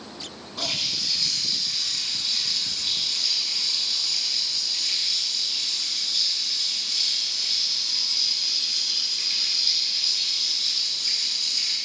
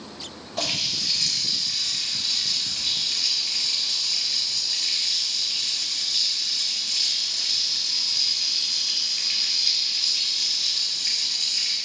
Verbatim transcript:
(no speech)